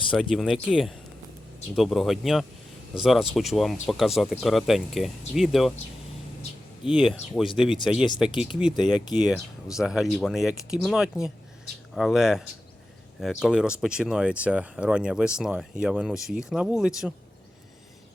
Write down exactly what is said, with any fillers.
Садівники, доброго дня! Зараз хочу вам показати коротеньке відео. І ось дивіться, є такі квіти, які взагалі вони як кімнатні, але коли розпочинається рання весна, я виносю їх на вулицю.